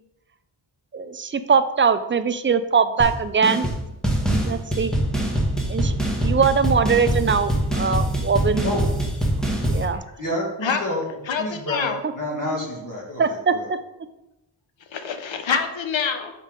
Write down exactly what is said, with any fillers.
She popped out. Maybe she'll pop back again. Let's see. You are the moderator now, uh, Robin. Yeah. Yeah. How, how's it now? now? Now she's back. Okay, how's it now?